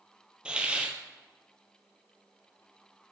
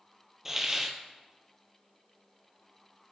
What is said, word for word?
(no speech)